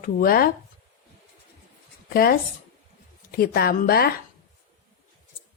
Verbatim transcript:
dua gas ditambah